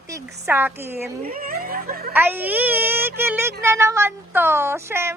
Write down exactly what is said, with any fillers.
tig sa akin. Ay, kilig na naman to. Syempre.